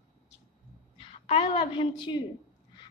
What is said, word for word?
I love him too.